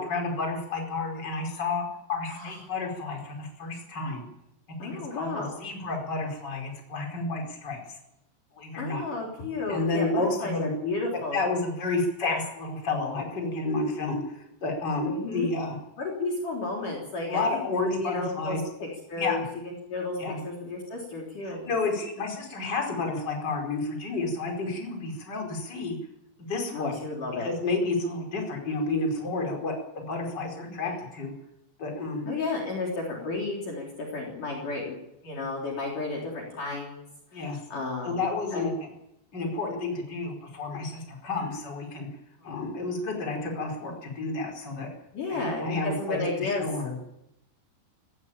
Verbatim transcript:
around a butterfly garden, and I saw our state butterfly for the first time. I think it's Oh, called the wow. zebra butterfly. It's black and white stripes, believe it or not. Oh, cute. And Yeah, then most of butterflies are them, that, that beautiful. was a very fast little fellow. I couldn't get him on film, but um, the hmm uh, What a peaceful moments. Like, I lot of think orange thinking of butterflies. those pictures, Yeah, you get to share those yeah. pictures with your sister too. No, it's my sister has a butterfly garden in Virginia, so I think she would be thrilled to see this Oh, one she would love because it. maybe it's a little different, you know, being in Florida, what the butterflies are attracted to. But Oh um, yeah, and there's different breeds and there's different migrate. You know, they migrate at different times. yes, so that Um, was I an, an important thing to do before my sister comes, so we can. Um, it was good that I took off work to do that, so that I, Yeah, I and you have got a some good place to show ideas. her.